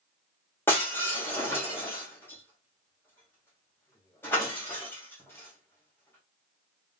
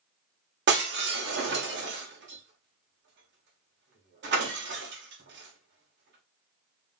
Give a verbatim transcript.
(no speech)